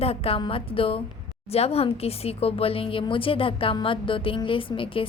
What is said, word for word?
धक्का मत दो। जब हम किसी को बोलेंगे मुझे धक्का मत दो तो इंग्लिश में कैसे